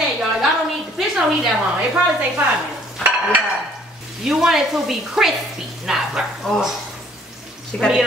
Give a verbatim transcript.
Hey, y'all, y'all don't need, the fish don't need that long. It probably take five minutes. Yeah. You want it to be crispy, not burnt. Oh. She got